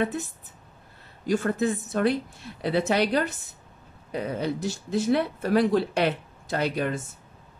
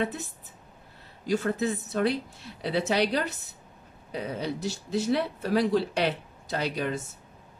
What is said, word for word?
يوفراتيس سوري ذا تايجرز دجله، فمنقول ا تايجرز.